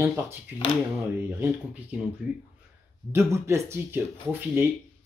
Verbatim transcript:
Rien de particulier, hein, et rien de compliqué non plus. Deux bouts de plastique profilés.